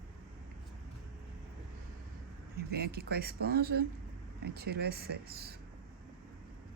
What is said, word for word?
Vem aqui com a esponja, aí tira o excesso.